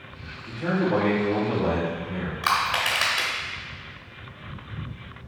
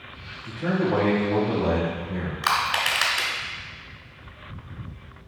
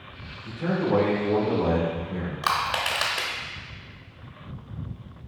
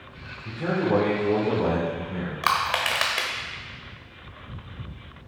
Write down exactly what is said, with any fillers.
He turned away toward the ledge here.